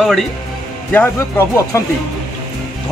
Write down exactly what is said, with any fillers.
जहाँ भी प्रभु अच्छा